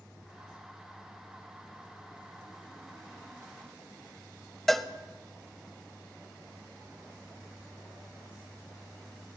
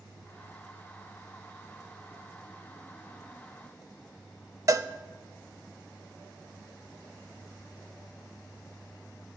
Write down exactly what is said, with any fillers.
(no speech)